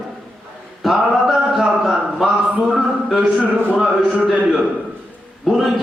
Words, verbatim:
Tarladan kalkan mahsulün öşürü, buna öşür deniyor. Bunun